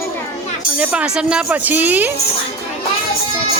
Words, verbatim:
અને પાછળના પછી